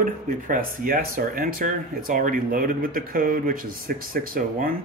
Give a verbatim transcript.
We press yes or enter. It's already loaded with the code, which is six six zero one.